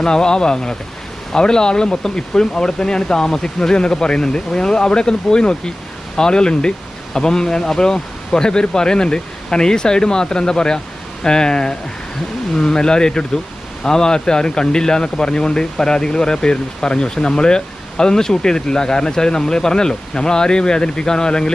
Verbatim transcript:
കാരണം ആ ഭാഗങ്ങളൊക്കെ അവിടെയുള്ള ആളുകൾ മൊത്തം ഇപ്പോഴും അവിടെ തന്നെയാണ് താമസിക്കുന്നത് എന്നൊക്കെ പറയുന്നുണ്ട്. അപ്പോൾ ഞങ്ങൾ അവിടെയൊക്കെ ഒന്ന് പോയി നോക്കി, ആളുകളുണ്ട്. അപ്പം അപ്പോൾ കുറേ പേര് പറയുന്നുണ്ട്, കാരണം ഈ സൈഡ് മാത്രം എന്താ പറയുക എല്ലാവരും ഏറ്റെടുത്തു, ആ ഭാഗത്ത് ആരും കണ്ടില്ല എന്നൊക്കെ പറഞ്ഞുകൊണ്ട് പരാതികൾ കുറേ പേര് പറഞ്ഞു. പക്ഷെ നമ്മൾ അതൊന്നും ഷൂട്ട് ചെയ്തിട്ടില്ല. കാരണം വെച്ചാൽ നമ്മൾ പറഞ്ഞല്ലോ, നമ്മൾ ആരെയും വേദനിപ്പിക്കാനോ അല്ലെങ്കിൽ